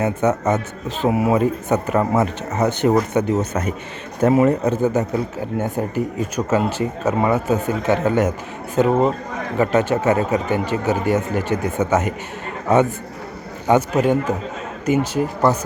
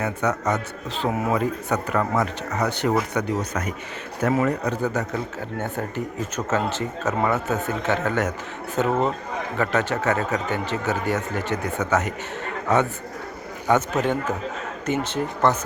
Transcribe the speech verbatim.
आज सोमवारी सतरा मार्च हा शेवटचा दिवस आहे. त्यामुळे अर्ज दाखल करण्यासाठी इच्छुकांची करमाळा तहसील कार्यालयात सर्व गटाच्या कार्यकर्त्यांची गर्दी असल्याचे दिसत आहे. आज आजपर्यंत तीनशे पासष्ट